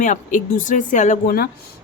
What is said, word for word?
में एक दूसरे से अलग होना